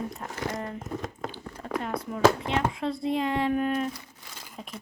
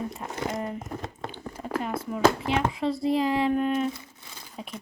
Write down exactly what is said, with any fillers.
Tak, to teraz może pierwsze zjemy. Takie